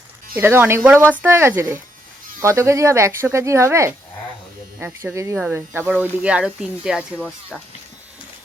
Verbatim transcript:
এটা তো অনেক বড় বস্তা হয়ে গেছে রে। কত কেজি হবে? একশো কেজি হবে? একশো কেজি হবে। তারপর ওইদিকে আরো তিনটে আছে বস্তা।